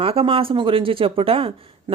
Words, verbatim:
మాఘమాసము గురించి చెప్పుట